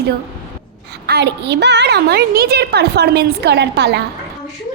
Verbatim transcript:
আর এবার আমার নিজের পারফরমেন্স করার পালা।